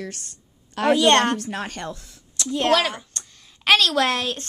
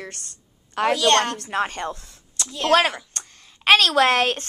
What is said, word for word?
I'm oh, yeah. the one who's not health. Yeah. But whatever. Anyway,